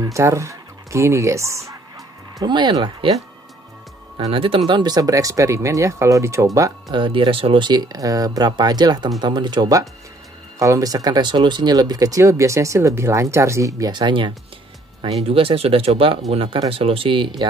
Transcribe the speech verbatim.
lancar gini guys, lumayan lah ya. Nah nanti teman-teman bisa bereksperimen ya, kalau dicoba e, di resolusi e, berapa aja lah teman-teman dicoba. Kalau misalkan resolusinya lebih kecil biasanya sih lebih lancar sih biasanya. Nah ini juga saya sudah coba gunakan resolusi ya